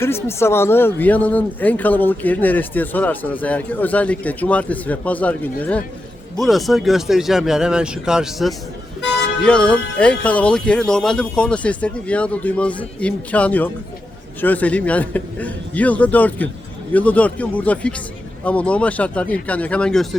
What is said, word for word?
Christmas zamanı Viyana'nın en kalabalık yeri neresi diye sorarsanız eğer ki özellikle cumartesi ve pazar günleri burası göstereceğim yer. Hemen şu karşısı. Viyana'nın en kalabalık yeri. Normalde bu korna seslerini Viyana'da duymanızın imkanı yok. Şöyle söyleyeyim yani yılda dört gün. Yılda dört gün burada fix ama normal şartlarda imkanı yok. Hemen göstereyim.